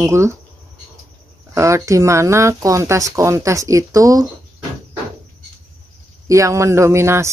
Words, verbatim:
unggul, uh, dimana kontes-kontes itu yang mendominasi